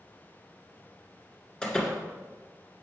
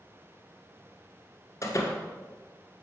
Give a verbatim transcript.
(no speech)